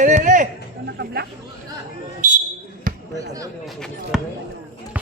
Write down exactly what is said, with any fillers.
Ito naka-block?